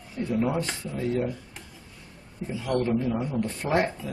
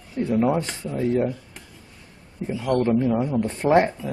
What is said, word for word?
These are nice. They, uh, you can hold them, you know, on the flat.